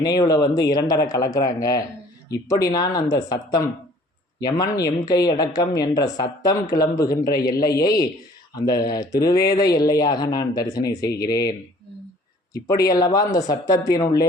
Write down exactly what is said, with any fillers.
நினைவில் வந்து இரண்டரை கலக்கிறாங்க. இப்படி நான் அந்த சத்தம் யமன் எம்கை அடக்கம் என்ற சத்தம் கிளம்புகின்ற எல்லையை அந்த திருவேத எல்லையாக நான் தரிசனம் செய்கிறேன். இப்படியல்லவா அந்த சத்தத்தினுள்ளே